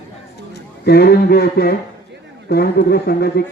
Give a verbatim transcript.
त्यावरून जे आहे पवन पुत्र संघाचे